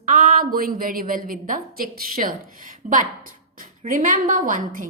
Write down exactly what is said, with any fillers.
are going very well with the checked shirt. But remember one thing,